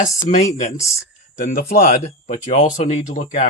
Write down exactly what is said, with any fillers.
less maintenance than the flood, but you also need to look after